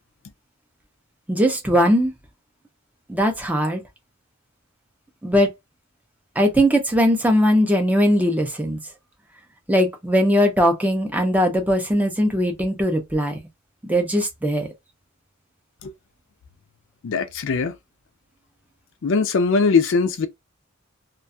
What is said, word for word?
Just one? That's hard. But I think it's when someone genuinely listens. Like when you're talking and the other person isn't waiting to reply, they're just there. That's rare. When someone listens with